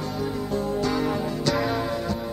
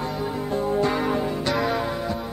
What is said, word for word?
(no speech)